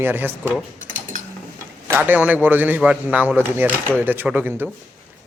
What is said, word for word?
Junior হেসকো কাটে অনেক বড় জিনিস, বাট নাম হলো জুনিয়র হেসকো। এটা ছোট কিন্তু